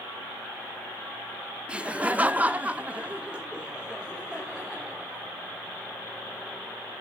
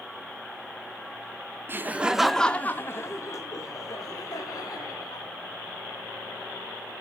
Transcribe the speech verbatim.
(no speech)